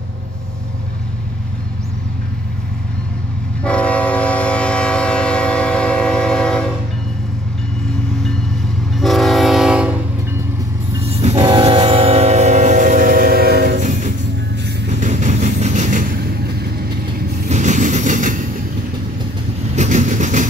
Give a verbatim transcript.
(no speech)